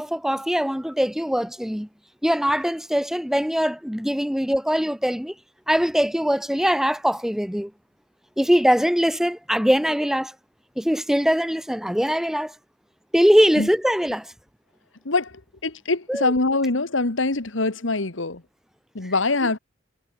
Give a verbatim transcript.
for coffee, I want to take you virtually. You're not in station. When you're giving video call, you tell me, I will take you virtually. I have coffee with you. If he doesn't listen, again I will ask. If he still doesn't listen, again I will ask. Till he listens, I will ask. But it it somehow, you know, sometimes it hurts my ego. That why I have